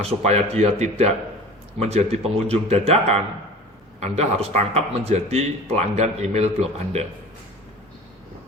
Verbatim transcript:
supaya dia tidak menjadi pengunjung dadakan, Anda harus tangkap menjadi pelanggan email blog Anda.